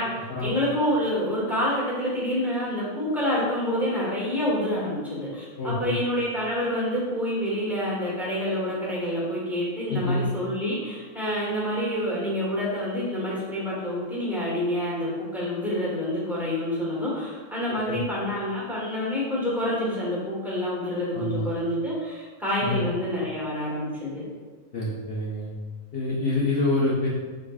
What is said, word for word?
எங்களுக்கும் ஒரு ஒரு காலகட்டத்தில திடீர்னு அந்த பூக்களா இருக்கும்போதே நெறைய உதிர ஆரம்பிச்சது. அப்ப ஓஹோ! என்னுடைய கணவர் வந்து போய் வெளியில அந்த கடைகள்ல, உரக்கடைகள்ல போய் கேட்டு இந்த ம்ஹ்ம். மாரி சொல்லி, அ இந்த மாரி நீங்க உரத்த வந்து இந்த மாரி ஸ்ப்ரே பாட்டில்ல ஊத்தி நீங்க அடிங்க. அந்த பூக்கள் உதிர்றது வந்து குறையும்னு சொன்னதும், அந்த மாதிரி சரி. பண்ணாங்க. பண்ணோனே கொஞ்சம் குறைஞ்சிருச்சு. அந்த பூக்கள்லாம் உதிர்றது கொஞ்சம் ஆமா. குறைஞ்சுட்டு, காய்கள் ம். வந்து நெறைய வர ஆரம்பிச்சது. சரி, சரிங்க. இது இது இது ஒரு பெ